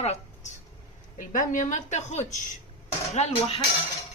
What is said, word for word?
الباميه ما بتاخدش غلوه حتى